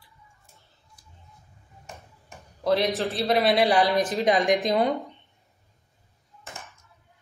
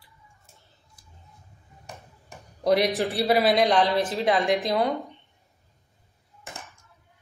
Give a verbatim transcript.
और ये चुटकी पर मैंने लाल मिर्च भी डाल देती हूँ।